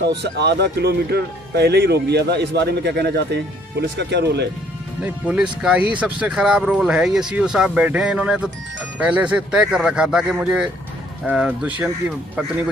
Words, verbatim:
उससे आधा किलोमीटर पहले ही रोक दिया था। इस बारे में क्या कहना चाहते हैं? पुलिस का क्या रोल है? नहीं, पुलिस का ही सबसे खराब रोल है। ये सीओ साहब बैठे हैं, इन्होंने तो पहले से तय कर रखा था कि मुझे दुष्यंत की पत्नी को